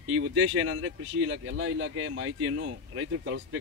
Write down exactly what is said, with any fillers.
ಈ ಉದ್ದೇಶ ಏನಂದರೆ ಕೃಷಿ ಇಲಾಖೆ ಎಲ್ಲ ಇಲಾಖೆ ಮಾಹಿತಿಯನ್ನು ರೈತರಿಗೆ ತಲುಪಿಸಬೇಕು.